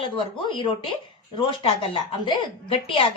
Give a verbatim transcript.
ವರೆಗೂ ಈ ರೊಟ್ಟಿ ರೋಸ್ಟ್ ಆಗಲ್ಲ, ಅಂದ್ರೆ ಗಟ್ಟಿ ಆಗಲ್ಲ.